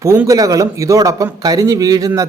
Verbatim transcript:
പൂങ്കുലകളും ഇതോടൊപ്പം കരിഞ്ഞു വീഴുന്ന